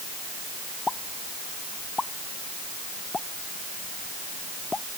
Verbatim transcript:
(no speech)